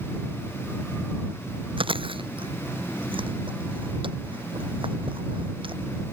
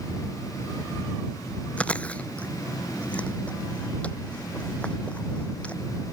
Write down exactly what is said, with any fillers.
(no speech)